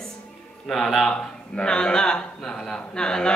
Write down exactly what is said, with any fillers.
Nala. Nala. Nala. Nala.